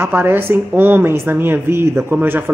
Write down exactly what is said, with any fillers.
aparecem homens na minha vida, como eu já falei